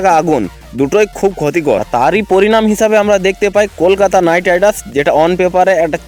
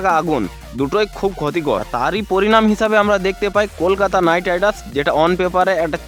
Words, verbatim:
আগুন দুটোই খুব ক্ষতিকর। তারই পরিণাম হিসাবে আমরা দেখতে পাই কলকাতা নাইট রাইডার্স, যেটা অন পেপারে একটা